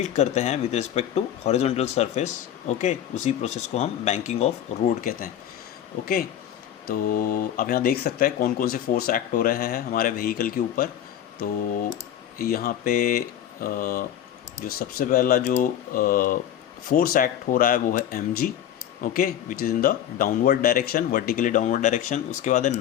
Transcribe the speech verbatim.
करते हैं with respect to horizontal surface, okay, उसी प्रोसेस को हम बैंकिंग ऑफ रोड कहते हैं, ओके okay? तो आप यहाँ देख सकते हैं कौन कौन से फोर्स एक्ट हो रहे हैं हमारे व्हीकल के ऊपर। तो यहाँ पे जो सबसे पहला जो फोर्स एक्ट हो रहा है वो है M G, okay, which is in the downward direction, vertically downward direction. उसके बाद है